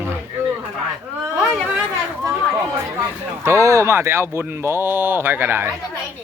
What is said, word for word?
โทรมาแต่เอาบุญบ่ใครก็ได้